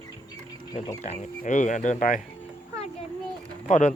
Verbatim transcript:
เดินตรงกลางเออเดินไปพ่อเดินนี่พ่อเดิน